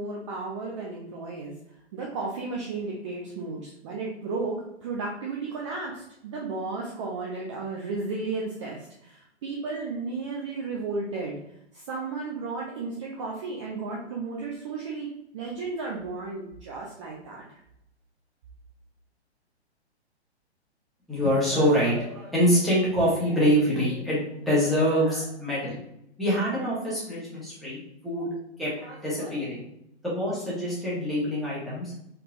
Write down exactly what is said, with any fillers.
more power when employees. The coffee machine dictates moods. When it broke, productivity collapsed. The boss called it a resilience test. People nearly revolted. Someone brought instant coffee and got promoted socially. Legends are born just like that. You are so right. Instant coffee bravery, it deserves medal. We had an office fridge mystery. Food kept disappearing. The boss suggested labeling items.